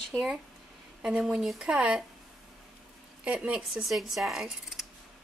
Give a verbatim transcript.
here, and then when you cut, it makes a zigzag.